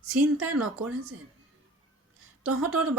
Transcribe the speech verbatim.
চিন্তা নকৰে যেন তহঁতৰ